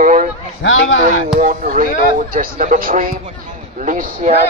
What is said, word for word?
Victory one, Reno, just number three, Licia